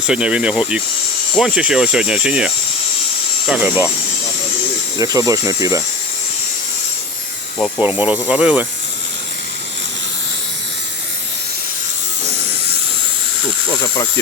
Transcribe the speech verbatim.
Сьогодні він його і кончиш його сьогодні чи ні? Каже, так. Да. Якщо дощ не піде. Платформу розварили. Тут теж практично.